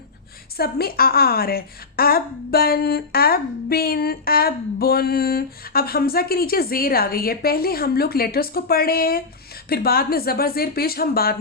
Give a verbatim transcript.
सब में आ आ रहा है, अबन अबिन अबुन। अब हमज़ा के नीचे ज़ेर आ गई है। पहले हम लोग लेटर्स को पढ़ रहे हैं, फिर बाद में ज़बर ज़ेर पेश हम बाद